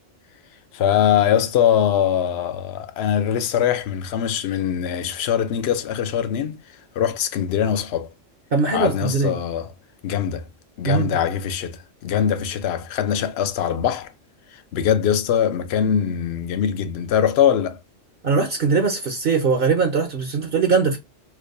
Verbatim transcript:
فيا اسطى، انا لسه رايح من خمس من في شهر اتنين كده، في اخر شهر اتنين رحت اسكندريه انا واصحابي. طب ما حلوه قعدنا يا اسكندريه. اسطى. جامده. جامده امم. عارفين في الشتاء، جامده في الشتاء عارف. خدنا شقه يا اسطى على البحر. بجد يا اسطى مكان جميل جدا. انت رحتها ولا لا؟ انا رحت اسكندريه بس في الصيف، هو غالبا انت رحت بس انت بتقول لي جامده.